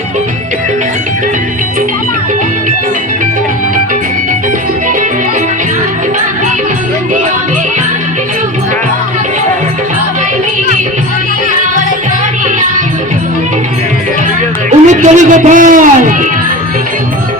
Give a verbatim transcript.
অনুত্তরী কোথায়?